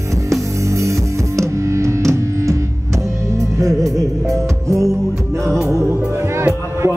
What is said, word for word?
Hey, hold now.